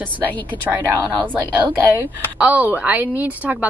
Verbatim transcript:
just so that he could try it out, and I was like, okay. Oh, I need to talk about